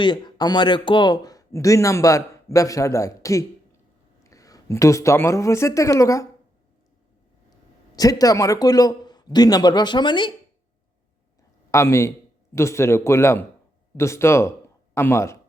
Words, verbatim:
তুই আমারে ক দুই নাম্বার ব্যবসাটা কি? দোস্ত আমার উপরে সেটা গেল গা, সেটা আমারে কইল দুই নাম্বার ব্যবসা মানে? আমি দোস্তরে কইলাম, দোস্ত আমার